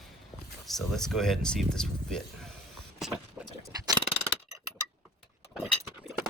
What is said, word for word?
So let's go ahead and see if this will fit.